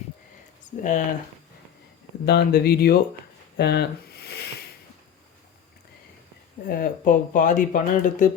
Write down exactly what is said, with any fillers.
தான் இந்த வீடியோ. இப்போ பாதி பணம் எடுத்து